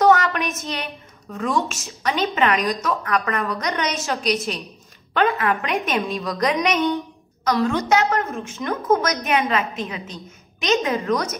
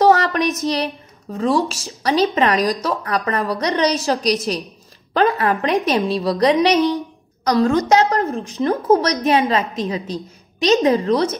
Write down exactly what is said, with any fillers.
તો આપણે છીએ. વૃક્ષ અને પ્રાણીઓ તો આપણા વગર રહી શકે છે, પણ આપણે તેમની વગર નહીં. અમૃતા પણ વૃક્ષનું ખૂબ જ ધ્યાન રાખતી હતી. તે દરરોજ